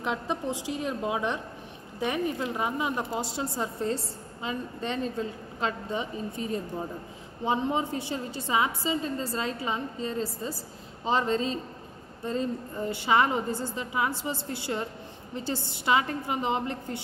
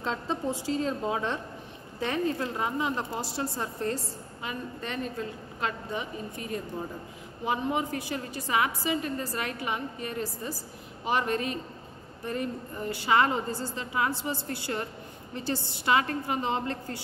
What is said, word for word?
cut the posterior border, then it will run on the costal surface and then it will cut the inferior border. One more fissure which is absent in this right lung, here is this, or very very uh, shallow. This is the transverse fissure which is starting from the oblique fissure.